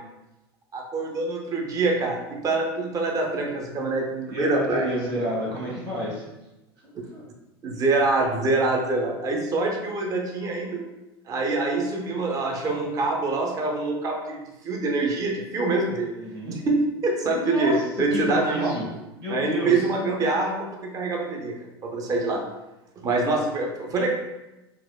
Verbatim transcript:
Acordou no outro dia, cara, e para, tudo para lá da tranca essa caminhonete no E a meio da praia. bateria zerada, como é que faz? Zerado, zerado, zerado. Aí sorte que eu ainda tinha ainda. Aí, aí subimos, achamos um cabo lá, os caras arrumam um cabo de, de fio de energia, de fio mesmo, de, uhum. Sabe, fio de eletricidade normal. Aí ele fez uma gambiarra pra poder carregar a bateria, cara, pra poder sair de lá. Mas, nossa, foi, foi legal.